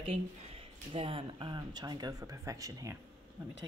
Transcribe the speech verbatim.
then um, try and go for perfection here. Let me take